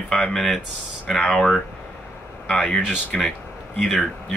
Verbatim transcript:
five minutes, an hour, uh, you're just gonna either you're